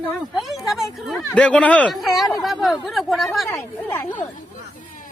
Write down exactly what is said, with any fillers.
दे गना हो